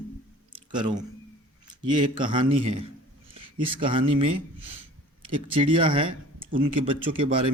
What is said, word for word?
करो। ये एक कहानी है। इस कहानी में एक चिड़िया है, उनके बच्चों के बारे में